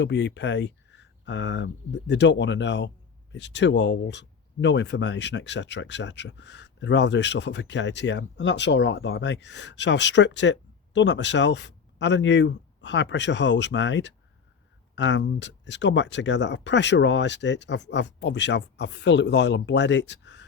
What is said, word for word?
W P, um, they don't want to know, it's too old, no information, etc, etc. They'd rather do stuff for K T M, and that's all right by me. So I've stripped it, done it myself, had a new high pressure hose made, and it's gone back together. I've pressurized it, I've, I've obviously I've, I've filled it with oil and bled it,